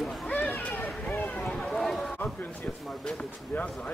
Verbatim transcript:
Können Sie jetzt mal bitte zu der Seite?